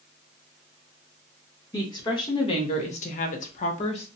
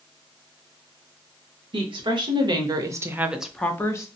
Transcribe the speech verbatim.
The expression of anger is to have its proper